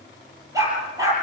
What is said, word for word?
(no speech)